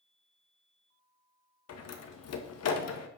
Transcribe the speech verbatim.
(no speech)